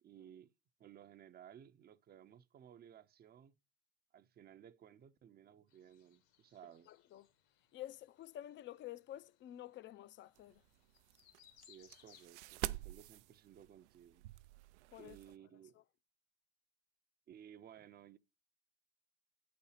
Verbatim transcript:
Y por lo general, lo que vemos como obligación, al final de cuentas termina aburriéndonos, tú sabes. Exacto. Y es justamente lo que después no queremos hacer. Sí, es correcto, concuerdo cien por ciento contigo. Por eso, por Y, eso. y bueno,